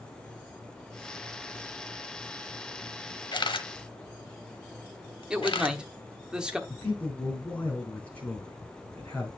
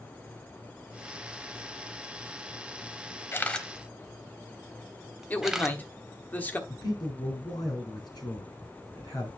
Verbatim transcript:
It was night. The sky. People were wild with joy. Have